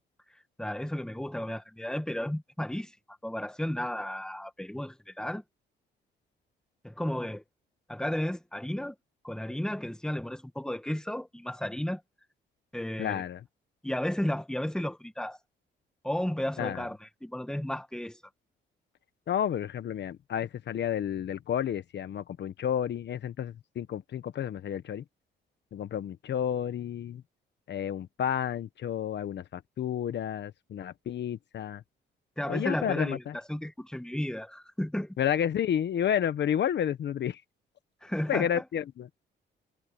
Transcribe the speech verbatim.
O sea, eso que me gusta de comida argentina, eh, pero es, es malísima. En comparación, nada, a Perú en general. Es como que acá tenés harina, con harina, que encima le pones un poco de queso y más harina, eh, Claro, y a veces la, y a veces lo fritás. O un pedazo de claro. carne, tipo, no tenés más que eso. No, por ejemplo, mira, a veces salía del, del cole y decía, me voy a comprar un chori. En ese entonces, cinco, cinco pesos me salía el chori. Me compré un chori, eh, un pancho, algunas facturas, una pizza. O sea, a O veces ya la para peor rematar. alimentación que escuché en mi vida. ¿Verdad que sí? Y bueno, pero igual me desnutrí. Esa que era tierna.